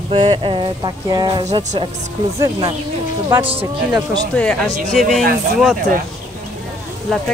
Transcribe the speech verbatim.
E, takie rzeczy ekskluzywne. Zobaczcie, kilo kosztuje aż dziewięć złotych. Dlatego